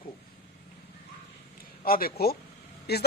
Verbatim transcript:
ਆ ਦੇਖੋ ਇਸ